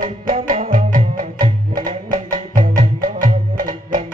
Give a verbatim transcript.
Durgamma